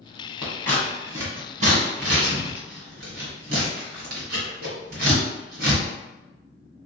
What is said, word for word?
(no speech)